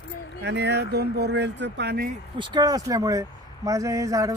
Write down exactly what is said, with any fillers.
आणि या दोन बोरवेलचं पाणी पुष्कळ असल्यामुळे माझ्या हे झाडं